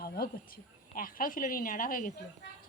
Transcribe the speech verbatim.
খাওয়া দাওয়া করছি একটাও ছিল নি, ন্যাড়া হয়ে গেছিলো।